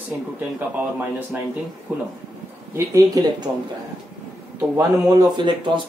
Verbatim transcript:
Into ten का power minus nineteen coulomb, ये एक इलेक्ट्रॉन का है। तो वन मोल ऑफ इलेक्ट्रॉन्स